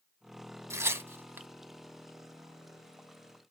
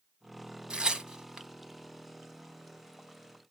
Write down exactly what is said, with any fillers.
(no speech)